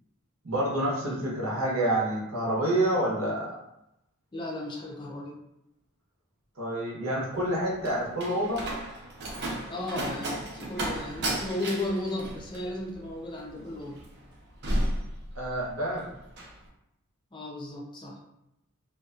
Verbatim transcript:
برضه نفس الفكرة، حاجة يعني كهربية ولا؟ لا لا، مش حاجة كهربائية. طيب يعني في كل حتة، يعني في كل أوضة؟ اه يعني في كل يعني مش موجودة جوه الأوضة، بس هي لازم تبقى موجودة عند كل أوضة. آه باب. اه بالظبط صح.